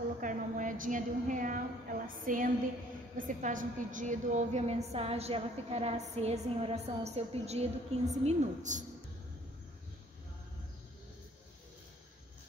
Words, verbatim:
colocar uma moedinha de um real, ela acende, você faz um pedido, ouve a mensagem, ela ficará acesa em oração ao seu pedido quinze minutos.